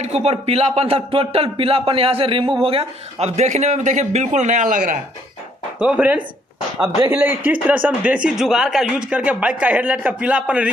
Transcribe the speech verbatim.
के ऊपर पीलापन था, टोटल पीलापन यहाँ से रिमूव हो गया। अब देखने में देखिए बिल्कुल नया लग रहा है। तो फ्रेंड्स अब देख ले किस तरह से हम देसी जुगाड़ का यूज करके बाइक का हेडलाइट का पीलापन